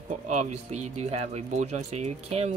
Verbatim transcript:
obviously you do have a ball joint, so you can